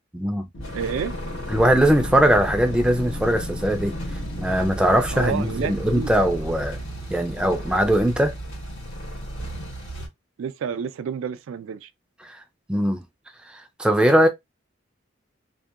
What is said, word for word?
آه. ايه. الواحد لازم يتفرج على الحاجات دي، لازم يتفرج على السلسلة دي. آه ما تعرفش اه هينزل لازم. امتى، او يعني او ميعاده امتى؟ لسه لسه دوم ده لسه ما نزلش. مم. طب ايه رأيك